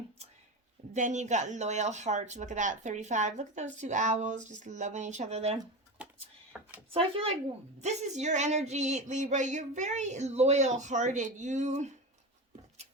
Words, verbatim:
Then you got Loyal Hearts. Look at that, thirty-five. Look at those two owls just loving each other there. So I feel like this is your energy, Libra. You're very loyal-hearted. You